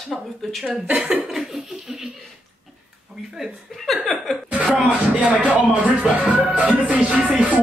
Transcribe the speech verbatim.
Not with the trends. Are we friends? Grandma, yeah, I get on my bridge back. He say, she say,